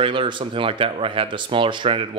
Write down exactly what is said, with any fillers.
trailer or something like that where I had the smaller stranded